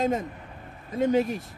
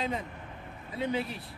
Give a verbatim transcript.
Aynen. Hele megiş.